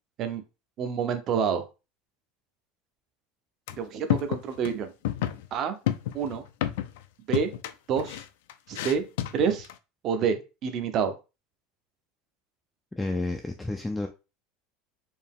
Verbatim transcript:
en un momento dado de objetos de control de visión. A, uno, B, dos, C, tres o D, ilimitado. Eh, ¿Estás diciendo